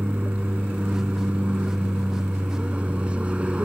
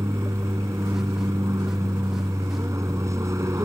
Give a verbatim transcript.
(no speech)